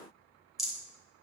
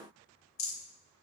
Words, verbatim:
(no speech)